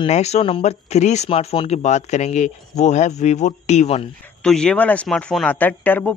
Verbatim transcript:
Next और number three smartphone की बात करेंगे वो है वीवो टी वन। तो ये वाला स्मार्टफोन आता है टर्बो